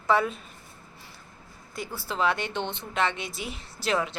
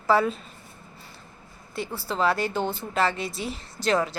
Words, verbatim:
Purple. ਤੇ ਉਸ ਤੋਂ ਬਾਅਦ ਇਹ ਦੋ ਸੂਟ ਆ ਗਏ ਜੀ ਜਾਰਜਟ